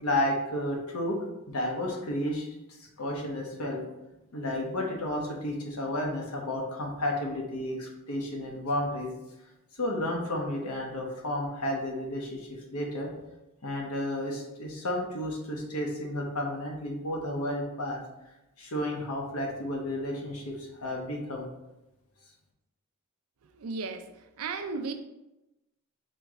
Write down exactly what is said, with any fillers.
like uh, true divorce creates caution as well, like but it also teaches awareness about compatibility, expectation, and boundaries. So learn from it and uh, form healthy relationships later. And uh, s- some choose to stay single permanently. Both are valid paths, showing how flexible relationships have become. Yes, and we